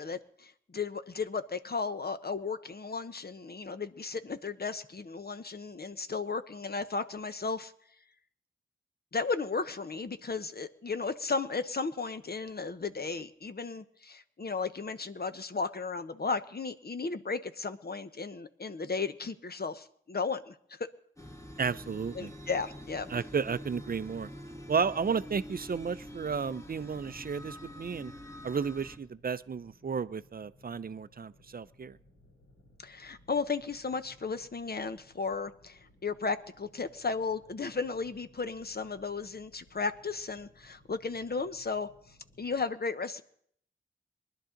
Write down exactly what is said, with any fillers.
that did what did what they call a, a working lunch, and you know they'd be sitting at their desk eating lunch and, and still working. And I thought to myself, that wouldn't work for me because it, you know, at some at some point in the day, even you know, like you mentioned about just walking around the block, you need you need a break at some point in in the day to keep yourself going. And Absolutely. yeah, yeah. I could I couldn't agree more. Well, I, I want to thank you so much for um, being willing to share this with me, and I really wish you the best moving forward with uh, finding more time for self care. Oh, well, thank you so much for listening and for your practical tips. I will definitely be putting some of those into practice and looking into them. So you have a great rest